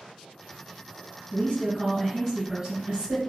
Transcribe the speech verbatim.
Police still call a hasty person a spit